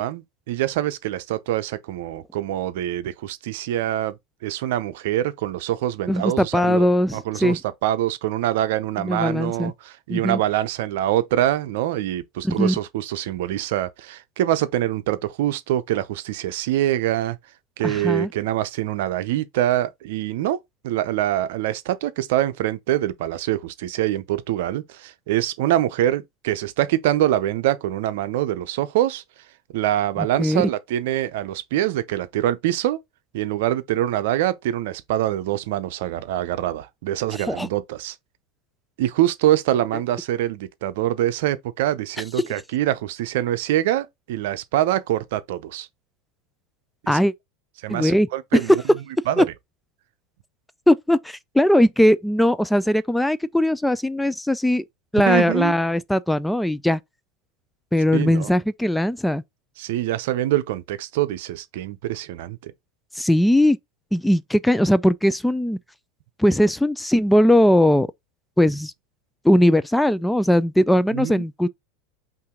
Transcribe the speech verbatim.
Y ya sabes que la estatua esa como, como de, de justicia es una mujer con los ojos Los ojos vendados, o sea, lo- no, tapados, con los ojos sí, tapados, con una daga en una una balanza. mano y una Ujú, balanza en la otra, ¿no? Y pues todo ujú. eso justo simboliza que vas a tener un trato justo, que la justicia es ciega, que, Ajá. que nada más tiene una daguita. Y no, la, la, la estatua que estaba enfrente del Palacio de Justicia ahí en Portugal es una mujer que se está quitando la venda con una mano de los ojos. La balanza Ok. la tiene a los pies de que la tiró al piso y en lugar de tener una daga, tiene una espada de dos manos agar- agarrada, de esas grandotas. Y justo esta la manda a ser el dictador de esa época, diciendo que aquí la justicia no es ciega y la espada corta a todos. Y se, Ay, se me hace un güey. golpe muy, muy padre. Claro, y que no, o sea, sería como, de, ay, qué curioso, así no es así la, Ujú. la estatua, ¿no? Y ya, pero el Sí, ¿no? mensaje que lanza, Sí, ya sabiendo el contexto, dices, qué impresionante. sí, y, y qué, ca- o sea, porque es un, pues es un símbolo, pues, universal, ¿no? O sea, enti- o al menos Ujú. en